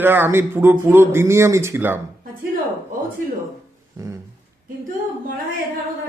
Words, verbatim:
আমি পুরো পুরো দিনই আমি ছিলাম, ছিল ও ছিল কিন্তু মনে হয়